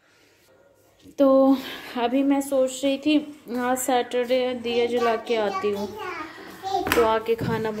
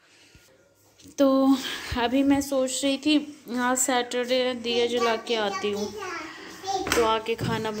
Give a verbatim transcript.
तो अभी मैं सोच रही थी आज सैटरडे दिया जला के आती हूँ तो आके खाना